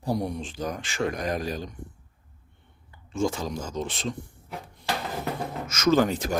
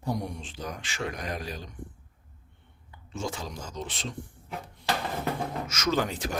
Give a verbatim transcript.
Pamuğumuzu da şöyle ayarlayalım. Uzatalım daha doğrusu. Şuradan itibaren